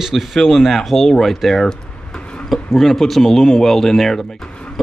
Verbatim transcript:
Basically fill in that hole right there. We're going to put some aluminum weld in there to make